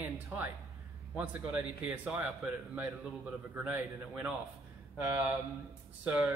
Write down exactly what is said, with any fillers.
hand tight. Once it got eighty P S I up, it made a little bit of a grenade and it went off. Um, so